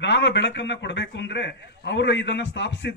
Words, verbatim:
ಗ್ರಾಮ ಬೆಳಕನ್ನ ಕೊಡಬೇಕು ಅಂದ್ರೆ ಅವರು ಇದನ್ನ ಸ್ಥಾಪಿಸಿದ